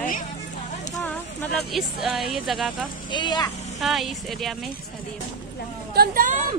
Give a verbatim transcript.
हाँ मतलब इस ये जगह का एरिया, हाँ इस एरिया में शादी है।